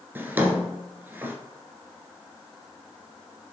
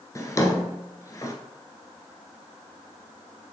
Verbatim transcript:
(no speech)